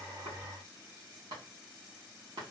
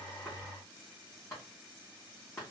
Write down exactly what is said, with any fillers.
(no speech)